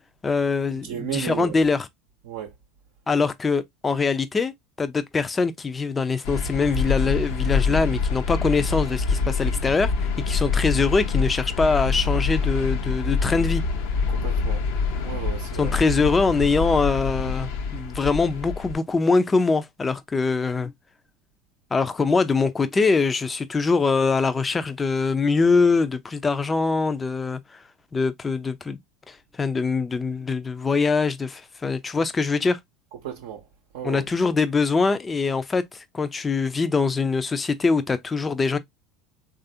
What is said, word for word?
euh, Qui est différentes des meilleur. leurs. Ouais. Alors que en réalité, tu as d'autres personnes qui vivent dans, les, dans ces mêmes villa- villages-là, mais qui n'ont pas connaissance de ce qui se passe à l'extérieur et qui sont très heureux et qui ne cherchent pas à changer de, de- de train de vie. Complètement. Ouais, ouais, c'est Ils sont vrai. très heureux en ayant euh, vraiment beaucoup, beaucoup moins que moi. Alors que, alors que moi, de mon côté, je suis toujours euh, à la recherche de mieux, de plus d'argent, de, de peu, de peu, enfin, de, de, de, de voyage, de, enfin, tu vois ce que je veux dire? Complètement. Ouais, On a ouais. toujours des besoins et en fait, quand tu vis dans une société où tu as toujours des gens